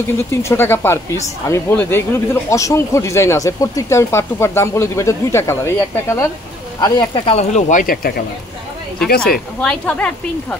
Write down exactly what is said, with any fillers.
কিন্তু তিনশো টাকা পার পিস। আমি বলে দিই এগুলোর ভিতরে অসংখ্য ডিজাইন আছে, প্রত্যেকটা আমি পার্ট টু পার্ট দাম বলে দিব। এটা দুইটা কালার, এই একটা কালার আর এই একটা কালার হলো হোয়াইট একটা কালার, ঠিক আছে? হোয়াইট হবে আর পিঙ্ক হবে।